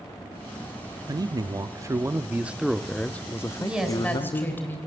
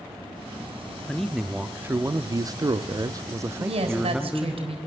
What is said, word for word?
An evening walk through one of these thoroughfares was a sight to be remembered